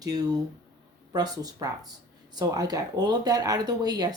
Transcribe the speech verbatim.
do Brussels sprouts. So I got all of that out of the way yesterday.